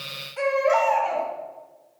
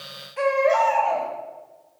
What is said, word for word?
(no speech)